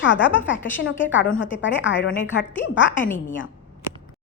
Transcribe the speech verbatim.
সাদা বা ফ্যাকাশে নখের কারণ হতে পারে আয়রনের ঘাটতি বা অ্যানিমিয়া।